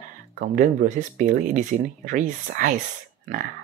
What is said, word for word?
Kemudian brosis pilih di sini resize. Nah,